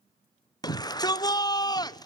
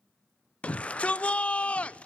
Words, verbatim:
Come on!